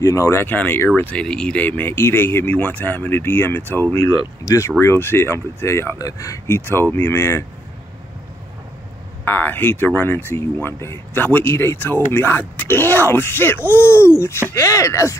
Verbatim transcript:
You know, that kind of irritated E-Day, man. E-Day hit me one time in the D M and told me, look, this real shit, I'm gonna tell y'all that. He told me, man, I hate to run into you one day. That's what E-Day told me. Ah, damn, shit. Ooh, shit. That's